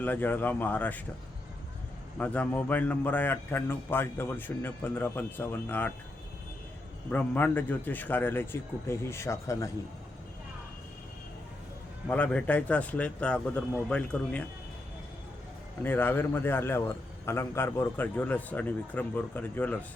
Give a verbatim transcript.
जळगाव महाराष्ट्र। माझा mobile number आहे अठ्ठ्याण्णव पाच डबल शून्य पंधरा पंचावन्न आठ। ब्रह्मांड ज्योतिष कार्यालयाची कुठेही शाखा नाही। मला भेटायचं असले तर अगोदर मोबाईल करून या आणि रावेरमध्ये आल्यावर अलंकार बोरकर ज्वेलर्स आणि विक्रम बोरकर ज्वेलर्स